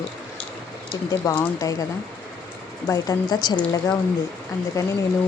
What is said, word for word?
తింటే బాగుంటాయి కదా. బయట అంతా చల్లగా ఉంది, అందుకని నేను